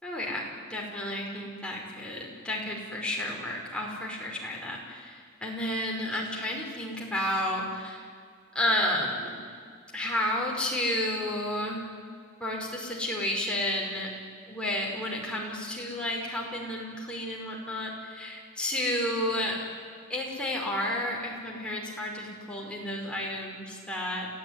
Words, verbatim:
Oh yeah, definitely. I think that could that could for sure work. I'll for sure try that. And then I'm trying to think about um how to broach the situation with when it comes to like helping them clean and whatnot, to if they are if my parents are difficult in those items that